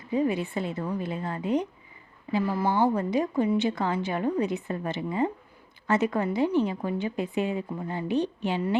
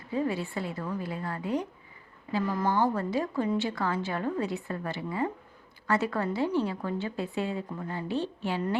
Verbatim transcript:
பண்ணுறதுக்கு விரிசல் எதுவும் விலகாது. நம்ம மாவு வந்து கொஞ்சம் காஞ்சாலும் விரிசல் வருங்க. அதுக்கு வந்து நீங்கள் கொஞ்சம் பிசைறதுக்கு முன்னாடி எண்ணெய்